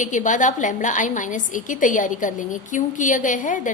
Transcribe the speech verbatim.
के बाद आप लैम्बडा आई माइनस ए की तैयारी कर लेंगे। क्यों किया गया है?